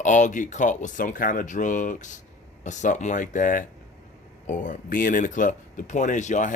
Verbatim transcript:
all get caught with some kind of drugs or something like that, or being in the club. The point is, y'all